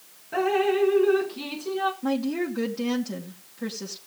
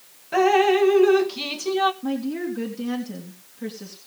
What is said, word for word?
Elle qui tient. My dear good Danton, persisted